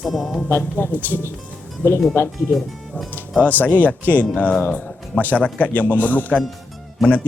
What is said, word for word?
Pada bantuan macam ni boleh membantu dia. Uh, saya yakin uh, masyarakat yang memerlukan menanti